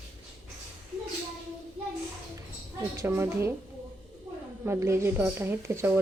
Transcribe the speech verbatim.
याच्यामध्ये मधले J dot आहेत त्याच्यावर